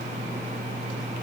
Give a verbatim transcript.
(no speech)